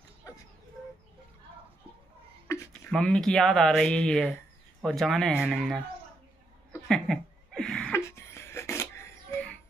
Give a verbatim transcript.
Mummy की याद आ रही है और जाने हैं नन्ना।